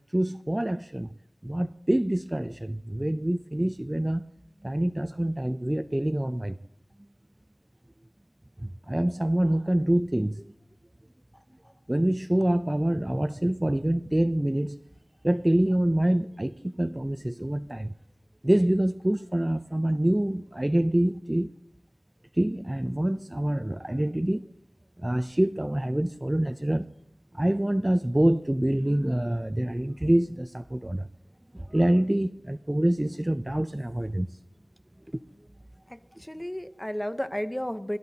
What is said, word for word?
through small action. What big declaration. When we finish even a tiny task on time, we are telling our mind, I am someone who can do things. When we show up our ourselves for even ten minutes, we are telling our mind, I keep my promises over time. This becomes proof for a, from a new identity, and once our identity uh, shift, our habits follow natural. I want us both to building uh, their identities, the support order, clarity and progress instead of doubts and avoidance. Actually, I love the idea of